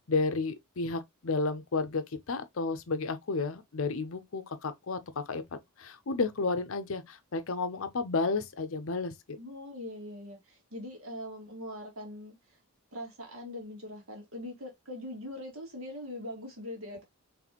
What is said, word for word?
Dari pihak dalam keluarga kita atau sebagai aku ya, dari ibuku, kakakku, atau kakak ipar, udah keluarin aja, mereka ngomong apa bales aja, bales gitu. Oh, iya iya iya. Jadi, eee, mengeluarkan perasaan dan mencurahkan lebih ke ke jujur itu sendiri lebih bagus berarti ya?